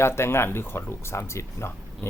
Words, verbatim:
ญาติแต่งงานหรือขอลูกสามสิทธิ์เนาะ